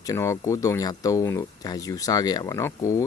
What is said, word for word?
ကျွန်တော်၉၃၃လို့ဒါယူဆခဲ့ရပါတော့၉